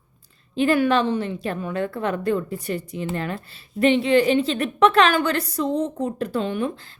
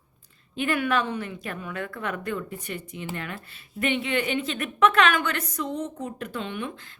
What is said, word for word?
ഇതെന്താണെന്നൊന്നും എനിക്കറിഞ്ഞൂടെ, ഇതൊക്കെ വെറുതെ ഒട്ടിച്ച് വെച്ചിരിക്കുന്നതാണ്. ഇതെനിക്ക് എനിക്കിതിപ്പോൾ കാണുമ്പോൾ ഒരു സൂ കൂട്ട് തോന്നും,